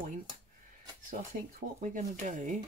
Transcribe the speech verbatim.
point. So I think what we're going to do